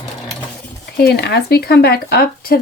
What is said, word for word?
Okay, and as we come back up to